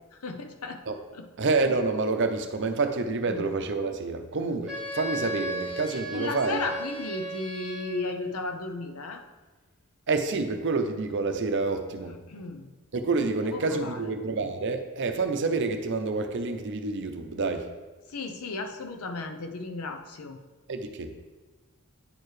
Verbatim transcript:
Cioè No, eh no, no, ma lo capisco, ma infatti io ti ripeto, lo facevo la sera. Comunque, fammi sapere nel caso in cui E lo la fai. sera quindi ti aiutava a dormire, Eh sì, per quello ti dico la sera è ottimo. eh? Per quello ti dico, nel Può caso in cui lo vuoi provare. provare, eh, fammi sapere che ti mando qualche link di video di YouTube, dai. Sì, sì, assolutamente, ti ringrazio. E di che?